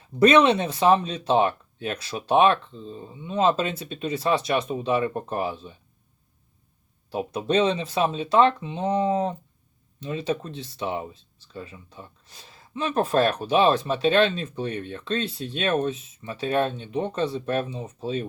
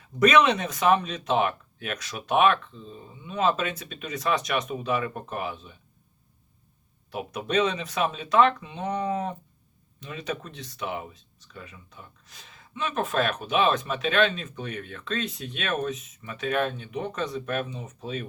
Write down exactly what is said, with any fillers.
Били не в сам літак. Якщо так, ну, а в принципі Турісгаз часто удари показує. Тобто били не в сам літак, но, но літаку дісталось, скажімо так. Ну і по феху, да, ось матеріальний вплив. Якийсь є ось матеріальні докази певного впливу.